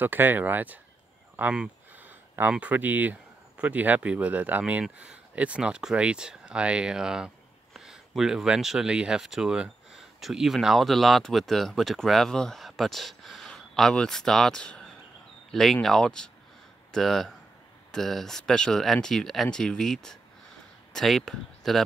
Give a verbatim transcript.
okay, right? I'm I'm pretty pretty happy with it. I mean, it's not great. I uh, will eventually have to uh, to even out a lot with the with the gravel, but I will start laying out the the special anti anti-weed tape that I